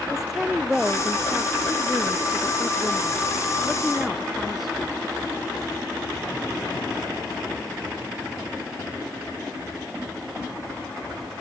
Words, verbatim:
The steering rose and felt good wings to the good woman, looking out upon the street.